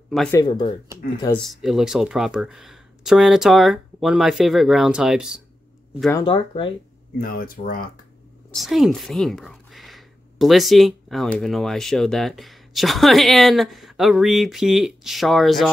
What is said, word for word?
my favorite bird mm. because it looks all proper. Tyranitar, one of my favorite ground types. Ground Dark, right? No, it's rock. Same thing, bro. Blissey, I don't even know why I showed that. And a repeat Charizard.